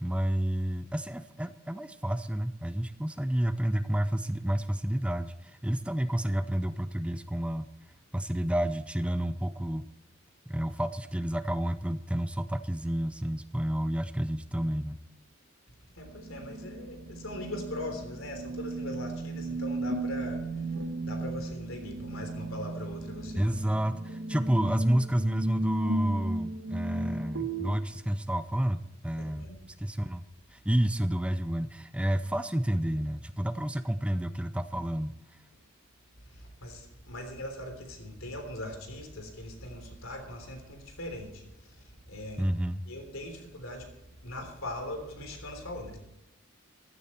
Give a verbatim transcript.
Mas, assim, é, é, é mais fácil, né? A gente consegue aprender com mais facili- mais facilidade. Eles também conseguem aprender o português com uma facilidade, tirando um pouco, é, o fato de que eles acabam repro- tendo um sotaquezinho, assim, espanhol, e acho que a gente também, né? É, pois é, mas é- são línguas próximas, né? São todas línguas latinas, então dá pra, dá pra você entender. Por mais que uma palavra ou outra você. Exato. Tipo, as músicas mesmo do. É, do artista que a gente tava falando. É, esqueci o nome. Isso, do Bad Bunny. É fácil entender, né? Tipo, dá pra você compreender o que ele tá falando. Mas mais engraçado que assim, tem alguns artistas que eles têm um sotaque, um acento muito diferente. É, Uhum. eu tenho dificuldade na fala os mexicanos falando.